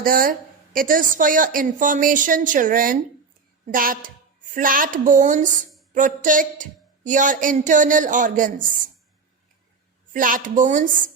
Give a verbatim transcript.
It is for your information, children, that flat bones protect your internal organs. Flat bones